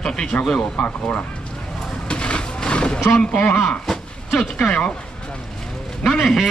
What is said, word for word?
绝对超过五百块啦！全部哈，做一届哦，咱的虾。